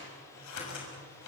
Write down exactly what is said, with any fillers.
(no speech)